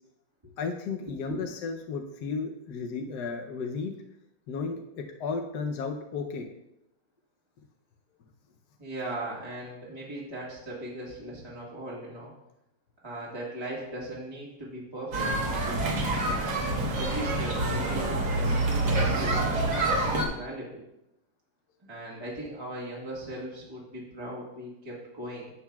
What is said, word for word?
I think younger selves would feel re- uh, relieved knowing it all turns out okay. Yeah, and maybe that's the biggest lesson of all, you know, uh, that life doesn't need to be perfect to be meaningful. Every step, every success, every relationship is valuable. And I think our younger selves would be proud we kept going.